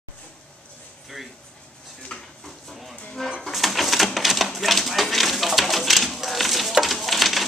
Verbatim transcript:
Three, two, one. Yeah, I think it's all